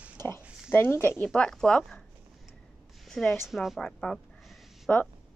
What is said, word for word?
Okay, then you get your black blob. It's a very small black blob, but